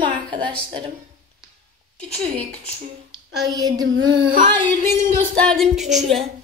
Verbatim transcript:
Arkadaşlarım. Küçüğü ye küçüğü. Ay yedim. Hayır benim gösterdiğim küçüğe.